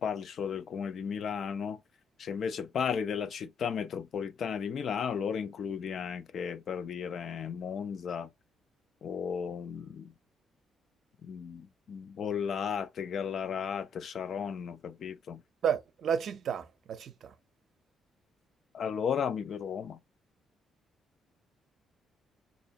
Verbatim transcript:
parli solo del comune di Milano. Se invece parli della città metropolitana di Milano, allora includi anche, per dire, Monza o Bollate, Gallarate, Saronno, capito? Beh, la città, la città. Allora mi Roma.